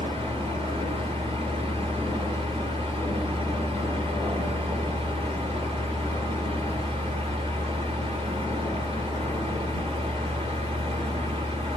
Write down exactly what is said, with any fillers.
(no speech)